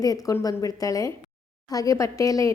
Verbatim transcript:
ಎತ್ಕೊಂಡು ಬಂದುಬಿಡ್ತಾಳೆ. ಹಾಗೆ ಬಟ್ಟೆ ಎಲ್ಲ